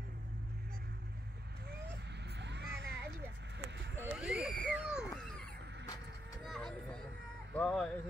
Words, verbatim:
Rồi